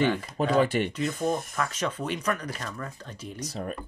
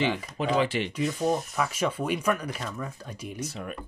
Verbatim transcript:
Back. What do uh, I do? Do the four pack shuffle in front of the camera, ideally. Sorry.